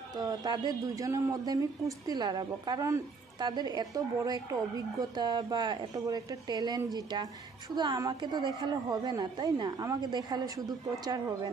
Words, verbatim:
তো তাদের দুজনের মধ্যে আমি কুস্তি লড়াবো, কারণ তাদের এত বড় একটা অভিজ্ঞতা বা এত বড় একটা ট্যালেন্ট, যেটা শুধু আমাকে তো দেখালে হবে না, তাই না? আমাকে দেখালে শুধু প্রচার হবে না।